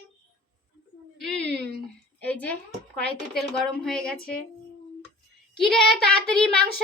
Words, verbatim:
হুম এই যে কড়াইতে তেল গরম হয়ে গেছে। কি রে তাড়াতাড়ি মাংস